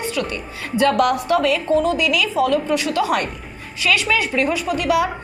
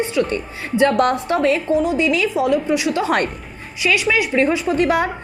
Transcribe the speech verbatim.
প্রতিশ্রুতি, যা বাস্তবে কোনোদিনই ফলপ্রসূ হয়নি। শেষমেশ বৃহস্পতিবার